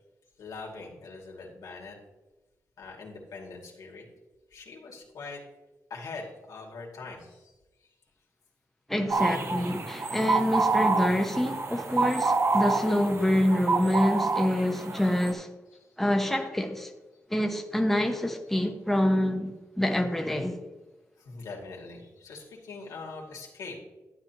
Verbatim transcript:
Loving Elizabeth Bennet uh, independent spirit, she was quite ahead of her time. Exactly. And mister Darcy, of course, the slow burn romance is just uh, chef kiss. It's a nice escape from the everyday. Definitely. So, speaking of escape,